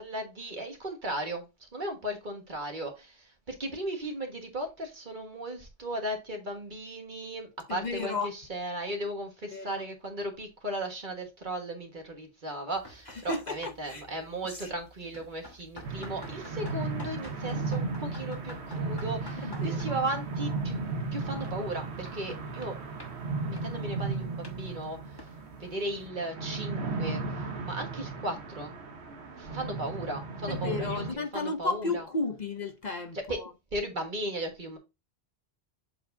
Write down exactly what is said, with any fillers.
La di... è il contrario, secondo me è un po' il contrario, perché i primi film di Harry Potter sono molto adatti ai bambini, a È parte qualche vero, scena. Io devo confessare vero. che quando ero piccola la scena del troll mi terrorizzava, però ovviamente è, è molto Sì, tranquillo come film. Il primo, il secondo inizia a essere un pochino più crudo, è più si va vero. avanti, più, più fanno paura, perché io, mettendomi nei panni di un bambino, vedere il cinque, ma anche il quattro, fanno paura, È fanno paura, gli vero, ultimi diventano fanno un po' più paura. cupi nel Cioè, pe- tempo. per i bambini, agli occhi di un